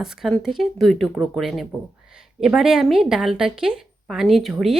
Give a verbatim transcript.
মাঝখান থেকে দুই টুকরো করে নেব। এবারে আমি ডালটাকে পানি ঝরিয়ে